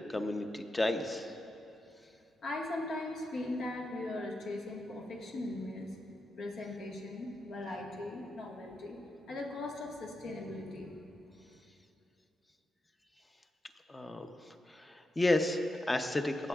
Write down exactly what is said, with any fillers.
community ties. I sometimes feel that we are chasing perfection in meals, presentation, variety, novelty, at the cost of sustainability. Um, yes, aesthetic